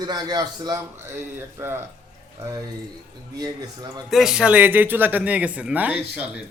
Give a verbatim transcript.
দিন আগে আসছিলাম এই একটা এই নিয়ে গেছিলাম তেইশ সালে যে চুলাটা নিয়ে গেছেন না তেইশ সালে